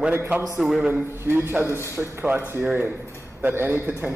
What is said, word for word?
When it comes to women, Huge has a strict criterion that any potential